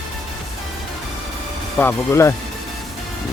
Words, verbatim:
Pá, vou lá.